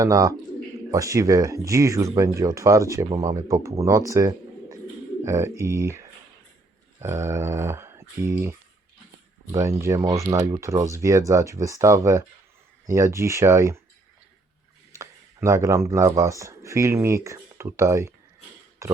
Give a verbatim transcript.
Na właściwie dziś już będzie otwarcie, bo mamy po północy i, i będzie można jutro zwiedzać wystawę. Ja dzisiaj nagram dla Was filmik tutaj